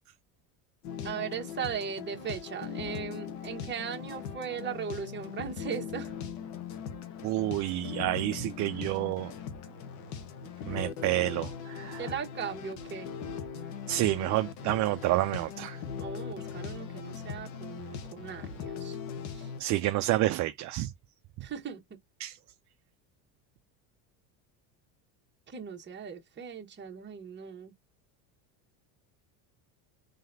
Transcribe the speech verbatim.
A ver, esta de, de fecha. Eh, ¿En qué año fue la Revolución Francesa? Uy, ahí sí que yo me pelo. ¿Te la cambio o qué? Sí, mejor dame otra, dame otra. No, buscar uno que no sea con, con años. Sí, que no sea de fechas. Que no sea de fechas, ay no.